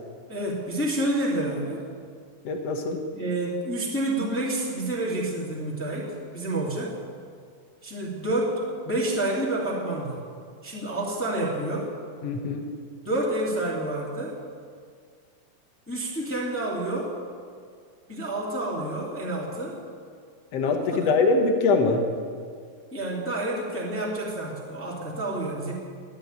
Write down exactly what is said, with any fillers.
Evet, bize şöyle dediler abi. Evet, nasıl? Ee, üçte bir dubleks bize vereceksiniz dedi müteahhit. Bizim olacak. Şimdi dört, beş daireli bir apartmandı. Şimdi altı tane yapıyor. Hı hı. dört ev sahibi vardı. Üstü kendi alıyor. Bir de altı alıyor, en altı. En alttaki daire dükkan mı? Yani daire dükkan, ne yapacaksan artık o alt katı alıyor.